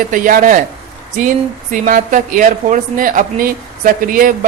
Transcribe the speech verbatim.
तैयार है। चीन सीमा तक एयरफोर्स ने अपनी सक्रिय